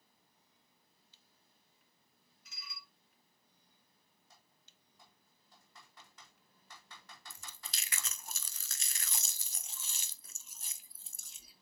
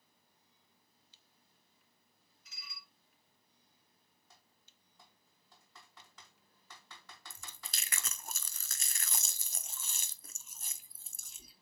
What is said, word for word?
(no speech)